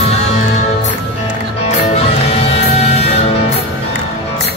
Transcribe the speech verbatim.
(no speech)